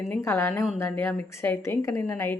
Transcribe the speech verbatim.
ఇంకా అలానే ఉందండి ఆ మిక్స్ అయితే. ఇంకా నిన్న నైట్